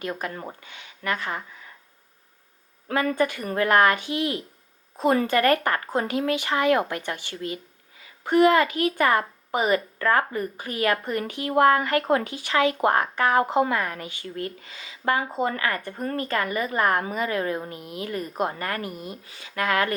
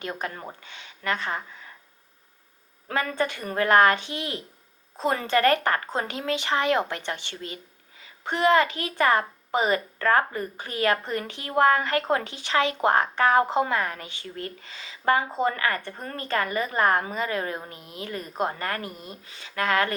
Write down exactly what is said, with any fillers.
เดียวกันหมดนะคะมันจะถึงเวลาที่คุณจะได้ตัดคนที่ไม่ใช่ออกไปจากชีวิตเพื่อที่จะเปิดรับหรือเคลียร์พื้นที่ว่างให้คนที่ใช่กว่าก้าวเข้ามาในชีวิตบางคนอาจจะเพิ่งมีการเลิกลาเมื่อเร็วๆนี้หรือก่อนหน้านี้นะคะ